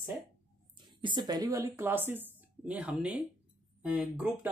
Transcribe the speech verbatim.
है। इससे पहले वाली क्लासेस में हमने ग्रुप